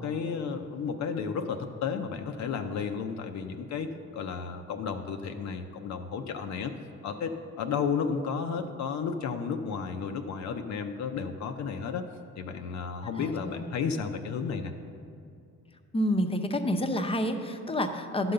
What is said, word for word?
cái, ơ, một cái điều rất là thực tế mà bạn có thể làm liền luôn, tại vì những cái, gọi là, cộng đồng từ thiện này, cộng đồng hỗ trợ này á, ở cái ở đâu nó cũng có hết, có nước trong, nước ngoài, người nước ngoài ở Việt Nam có đều có cái này hết á. Thì bạn, ờ, hông biết À, là bạn rồi. thấy sao về cái hướng này nè? Ừm, mình thấy cái cách này rất là hay ấy. Tức là, ờ, bây